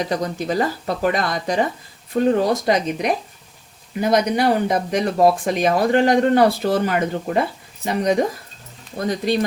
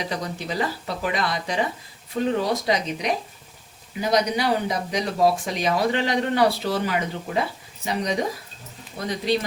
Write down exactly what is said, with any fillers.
ತಗೊತೀವಲ್ಲ ಪಕೋಡ ಆ ಥರ full roast ಆಗಿದ್ದರೆ ನಾವು ಅದನ್ನು ಒಂದು ಡಬ್ಬದಲ್ಲಿ ಬಾಕ್ಸಲ್ಲಿ ಯಾವುದ್ರಲ್ಲಾದರೂ ನಾವು ಸ್ಟೋರ್ ಮಾಡಿದ್ರು ಕೂಡ ನಮಗದು ಒಂದು ತ್ರೀ